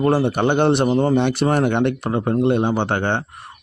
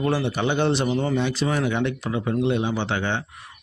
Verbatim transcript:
போல் இந்த கள்ளக்காதல் சம்மந்தமாக மேக்ஸிமம் என்னை கான்டாக்ட் பண்ணுற பெண்கள் எல்லாம் பார்த்தாக்கா